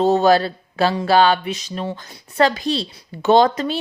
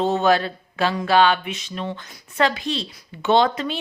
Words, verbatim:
सरोवर, गंगा, विष्णु सभी गौतमी